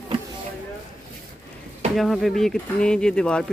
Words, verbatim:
यहाँ पे भी ये कितनी ये दीवार पे